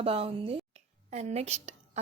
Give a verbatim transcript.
బాగుంది. And next